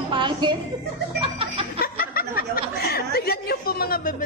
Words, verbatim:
Pangit. Tignan niyo po mga bebe.